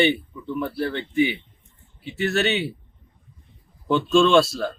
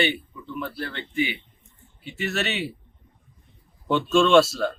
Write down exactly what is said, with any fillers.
कुटुंबातले व्यक्ती किती जरी होतकरू असला